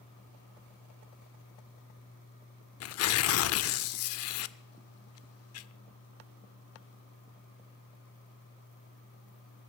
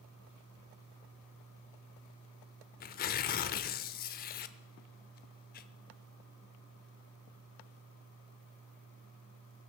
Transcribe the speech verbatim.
(no speech)